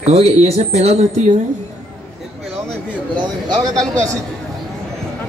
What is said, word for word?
Oye, ¿y ese pelado no es tuyo, eh? El pelado no es mío, el pelado es mío. Ahora que está en un pedacito.